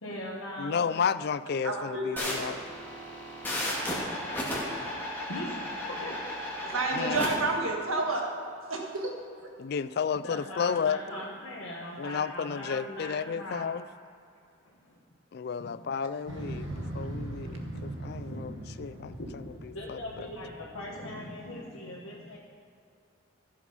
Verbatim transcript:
Hell no. No, my drunk ass finna be drunk. Like drunk, I'm getting toe up. Getting toe up to the floor up. And I'm finna just sit at his house and roll up all that weed before we leave. Cause I ain't rolling shit. I'm trying to be fucked up.